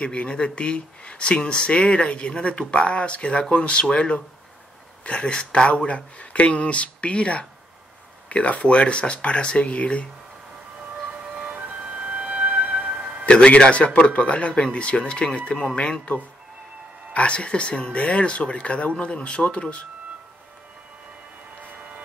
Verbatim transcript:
que viene de ti, sincera y llena de tu paz, que da consuelo, que restaura, que inspira, que da fuerzas para seguir. Te doy gracias por todas las bendiciones que en este momento haces descender sobre cada uno de nosotros.